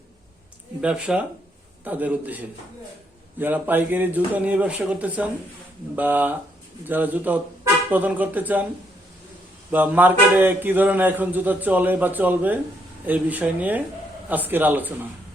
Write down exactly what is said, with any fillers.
ব্যবসা তাদের উদ্দেশ্যে, যারা পাইকারি জুতা নিয়ে ব্যবসা করতে চান বা যারা জুতা উৎপাদন করতে চান বা মার্কেটে কি ধরনের এখন জুতা চলে বা চলবে এই বিষয় নিয়ে আজকের আলোচনা।